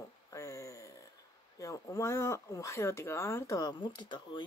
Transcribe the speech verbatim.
えー、いや、お前は、お前はってか、あなたは持ってた方がい